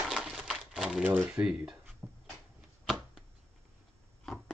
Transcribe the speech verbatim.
on the other feed.